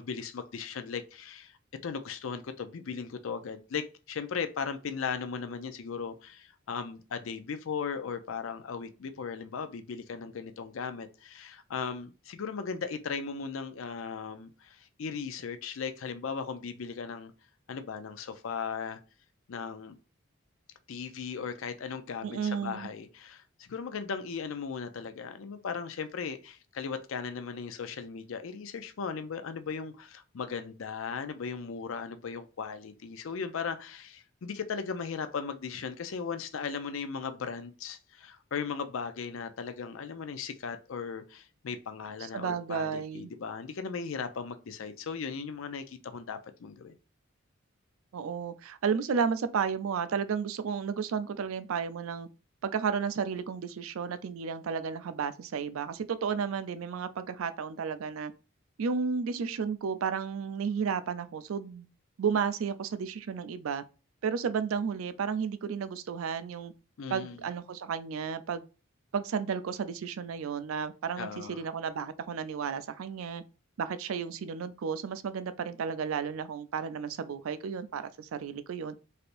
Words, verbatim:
Bilis magdesisyon like, "Eto nagustuhan ko 'to, bibilhin ko 'to agad." Like siyempre parang pinlano mo naman 'yan siguro, um, a day before or parang a week before. Halimbawa, bibili ka ng ganitong gamit, um, siguro maganda i-try mo munang, um, i-research like halimbawa kung bibili ka ng ano ba, ng sofa, ng T V or kahit anong gamit sa Mm. bahay, siguro magandang i-ano mo muna talaga, alam mo parang siyempre kaliwa't kanan naman na yung social media, i-research mo ano ba ano ba yung maganda, ano ba yung mura, ano ba yung quality. So yun, para hindi ka talaga mahirapan magdesisyon kasi once na alam mo na yung mga brands or yung mga bagay na talagang alam mo na yung sikat or may pangalan na or quality, Sabagay. 'di ba? Hindi ka na mahihirapang mag-decide. So yun, yun yung mga nakikita kong dapat mong gawin. Oo. Alam mo salamat sa payo mo, ah, talagang gusto kong nagustuhan ko talaga yung payo mo ng pagkakaroon ng sarili kong desisyon at hindi lang talaga nakabase sa iba. Kasi totoo naman din may mga pagkakataon talaga na yung desisyon ko parang nahihirapan ako. So, bumase ako sa desisyon ng iba, pero sa bandang huli parang hindi ko rin nagustuhan yung Hmm, pag-ano ko sa kanya, pag pagsandal ko sa desisyon na yun na parang nagsisi rin oo. ako na bakit ako naniwala sa kanya, bakit siya yung sinunod ko. So, mas maganda pa rin talaga lalo na kung para naman sa buhay ko yun, para sa sarili ko yun,